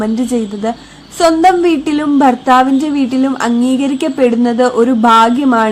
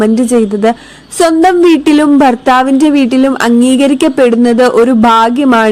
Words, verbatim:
Comment ചെയ്തത്, സ്വന്തം വീട്ടിലും ഭർത്താവിന്റെ വീട്ടിലും അംഗീകരിക്കപ്പെടുന്നത് ഒരു ഭാഗ്യമാണ്.